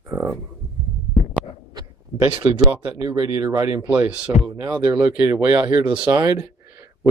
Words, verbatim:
um, basically drop that new radiator right in place. So now they're located way out here to the side,